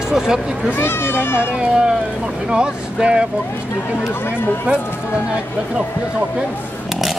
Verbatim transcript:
sytti kubikk i den her maskinen hans. Det er faktisk like mye som en moped, så den er ekte kraftige saker.